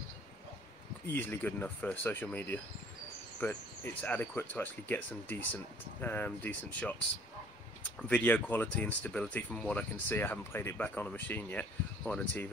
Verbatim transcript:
easily good enough for social media, but it's adequate to actually get some decent um, decent shots. Video quality and stability, from what I can see, I haven't played it back on a machine yet or on a T V.